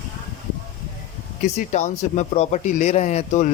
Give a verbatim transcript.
किसी टाउनशिप में प्रॉपर्टी ले रहे हैं तो